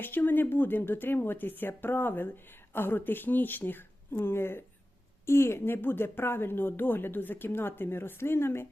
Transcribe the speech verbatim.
Якщо ми не будемо дотримуватися правил агротехнічних і не буде правильного догляду за кімнатними рослинами,